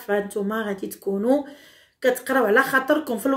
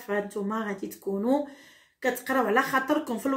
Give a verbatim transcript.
فانتوما غادي تكونوا كتقراو على خاطركم في